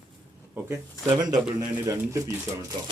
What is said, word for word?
Okay seven double nine രണ്ട് പീസാണ് കേട്ടോ.